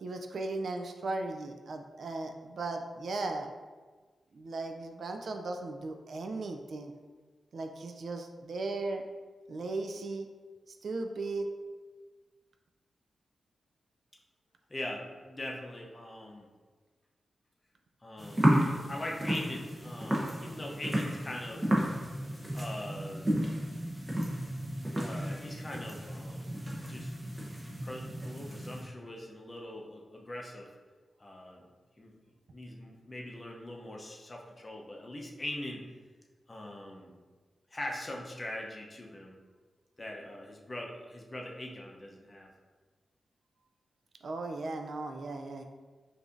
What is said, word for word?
He was creating a strategy, uh, uh, but yeah, like his grandson doesn't do anything. Like he's just there, lazy, stupid. Yeah, definitely. Um, um, I like Aiden, um, even though Aiden's kind of, uh, uh, he's kind of um, just pro- a little presumptuous and a little aggressive. Uh, he needs maybe to learn a little more self control, but at least Aiden um, has some strategy to him that uh, his brother his brother Aegon doesn't have. Oh yeah, no, yeah, yeah.